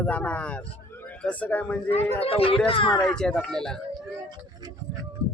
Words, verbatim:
जाणार कसं काय म्हणजे आता उड्याच मारायच्या आहेत आपल्याला.